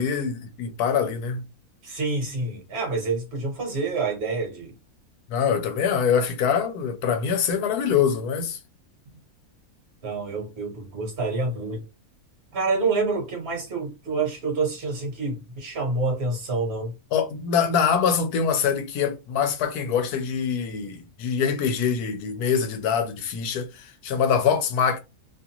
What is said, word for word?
e, e para ali, né? Sim, sim. É, mas eles podiam fazer a ideia de. Não, eu também, ah, eu ia ficar, para mim ia ser maravilhoso, mas Não, eu, eu gostaria muito. Cara, eu não lembro o que mais que eu, que eu acho que eu tô assistindo assim que me chamou a atenção, não. ó, na, na Amazon tem uma série que é mais para quem gosta de, de R P G, de, de mesa, de dado, de ficha, chamada Vox Machina.